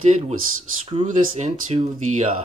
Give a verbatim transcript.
did was screw this into the uh,